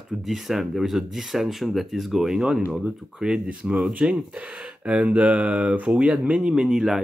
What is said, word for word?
to descend. There is a dissension that is going on in order to create this merging. And uh, for we had many, many lives.